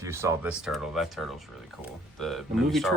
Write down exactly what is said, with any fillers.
you saw this turtle. That turtle's really cool. The, the movie, movie Star